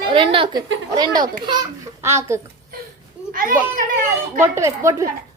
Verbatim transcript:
రెండోకి రెండోకి ఆకు బొట్టు పెట్టు బొట్టు పెట్టు